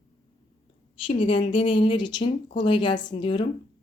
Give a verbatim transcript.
Şimdiden deneyenler için kolay gelsin diyorum.